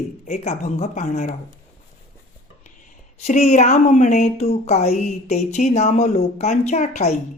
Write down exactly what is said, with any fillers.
एक अभंग पाहणार आहोत. श्रीराम म्हणे तू काई, तेची नाम लोकांच्या ठाई.